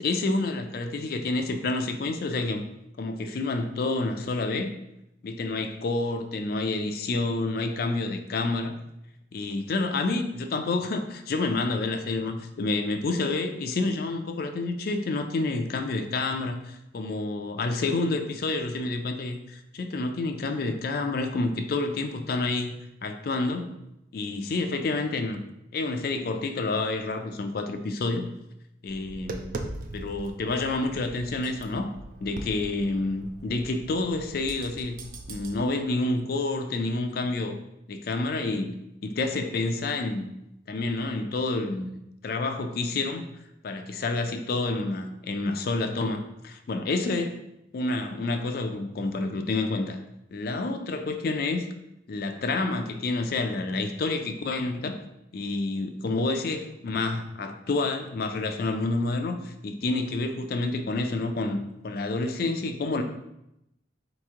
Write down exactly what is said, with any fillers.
Esa es una de las características que tiene ese plano secuencia, o sea que como que filman todo en una sola vez, ¿viste? No hay corte, no hay edición, no hay cambio de cámara. Y claro, a mí, yo tampoco, yo me mando a ver la serie, ¿no? Me, me puse a ver y sí me llamaba un poco la atención, che, este no tiene cambio de cámara, como al segundo episodio recién me di cuenta que, che, este no tiene cambio de cámara, es como que todo el tiempo están ahí actuando. Y sí, efectivamente, en- es una serie cortita, la va a ver rápido, son cuatro episodios. eh, pero te va a llamar mucho la atención eso, ¿no? De que, de que todo es seguido, así, no ves ningún corte, ningún cambio de cámara y, y te hace pensar en, también, ¿no? En todo el trabajo que hicieron para que salga así todo en una, en una sola toma. Bueno, eso es una, una cosa como, como para que lo tenga en cuenta. La otra cuestión es la trama que tiene, o sea, la, la historia que cuenta y como vos decís, más actual, más relacionada al mundo moderno y tiene que ver justamente con eso, ¿no? Con, con la adolescencia y cómo